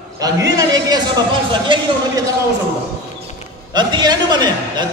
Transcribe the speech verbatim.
Kagina ni kia sabab pasal dia hidup nabi tahu semua. Nanti yang mana?